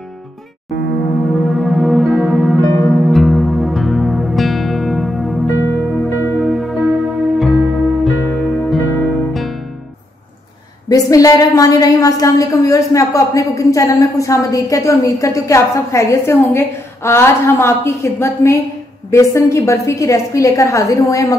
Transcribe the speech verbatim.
बिस्मिल्लाहिर्रहमानिर्रहीम। अस्सलाम वालेकुम व्यूअर्स, मैं आपको अपने कुकिंग चैनल में खुशामदीद कहती हूँ। उम्मीद करती हूँ कि आप सब खैरियत से होंगे। आज हम आपकी खिदमत में बेसन की बर्फी की रेसिपी लेकर हाजिर हुए हैं।